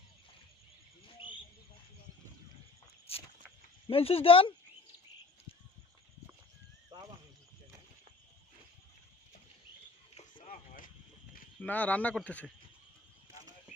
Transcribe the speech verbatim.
Mensus done? না রান্না করতেছে।